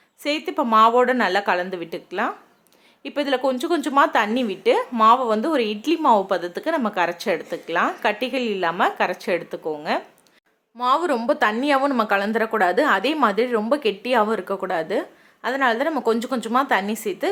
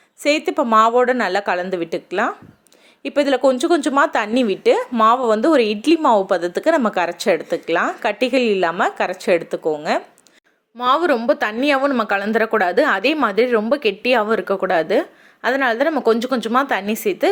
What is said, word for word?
சேர்த்து இப்போ மாவோடு நல்லா கலந்து விட்டுக்கலாம். இப்போ இதில் கொஞ்சம் கொஞ்சமாக தண்ணி விட்டு மாவை வந்து ஒரு இட்லி மாவு பதத்துக்கு நம்ம கரைச்சி எடுத்துக்கலாம். கட்டிகள் இல்லாமல் கரைச்சி எடுத்துக்கோங்க. மாவு ரொம்ப தண்ணியாகவும் நம்ம கலந்துடக்கூடாது, அதே மாதிரி ரொம்ப கெட்டியாகவும் இருக்கக்கூடாது. அதனால தான் நம்ம கொஞ்சம் கொஞ்சமாக தண்ணி சேர்த்து